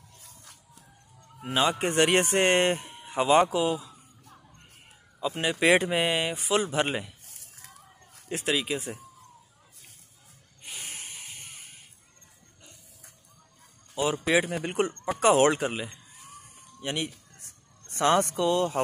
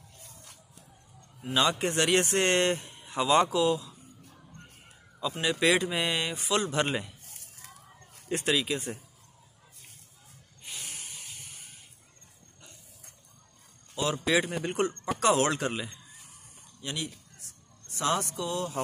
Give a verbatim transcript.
नाक के ज़रिए से हवा को अपने पेट में फुल भर लें इस तरीके से, और पेट में बिल्कुल पक्का होल्ड कर लें, यानी सांस को